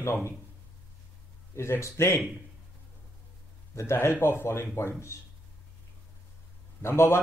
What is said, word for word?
economy is explained with the help of following points. Number one,